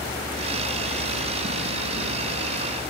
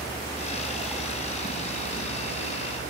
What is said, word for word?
(no speech)